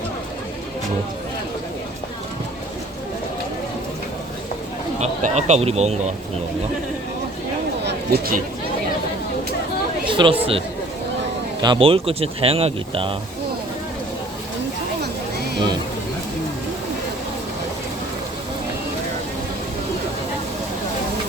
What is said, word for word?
뭐. 아까 아까 우리 먹은 거 같은 건가? 모찌, 추러스. 야, 먹을 거 진짜 다양하게 있다. 응.